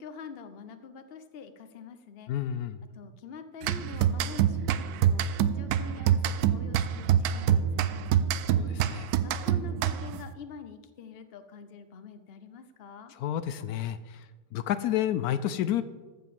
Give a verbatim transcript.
境判断を学ぶ場として活かせますね。うんうん。あと、決まったルールを守る習慣を状況に合わせて応用する時間そうですね。学校の経験が今に生きていると感じる場面ってありますか？そうですね。部活で毎年ルー